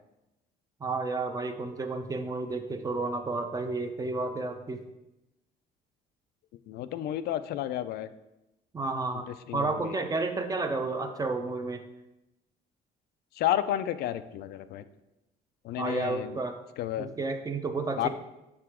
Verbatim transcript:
हाँ यार भाई, कौन से कौन से मूवी देख के छुड़वाना तो आता ही है, सही बात है आपकी। वो तो मूवी तो अच्छा लगा भाई। हाँ हाँ, इंटरेस्टिंग और आपको मूवी क्या है। कैरेक्टर क्या लगा वो अच्छा वो मूवी में? शाहरुख खान का कैरेक्टर लगा रहा भाई। हाँ उन्होंने यार, उसका उसका उसकी एक्टिंग तो बहुत अच्छी। बाप